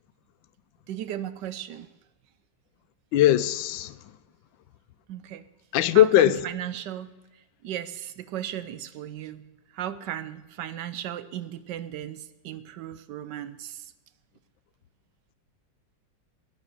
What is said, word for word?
Did you get my question? Yes. Okay. I should go How can first. financial, yes, the question is for you. How can financial independence improve romance?